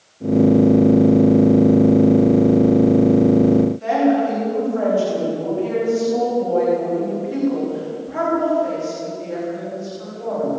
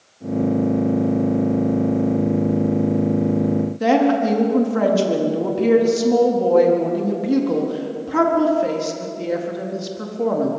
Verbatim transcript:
Then I opened French window appeared a small boy holding a bugle, purple faced with the effort of his performance.